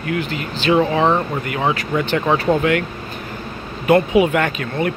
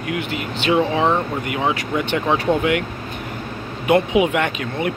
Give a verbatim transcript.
use the Zero R or the R Redtech R twelve A. Don't pull a vacuum. Only